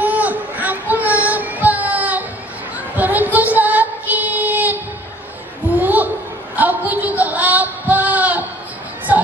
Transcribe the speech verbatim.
Aku lapar, perutku sakit. Bu, aku juga lapar.